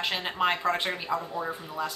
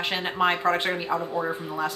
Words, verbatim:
and my products are going to be out of order from the last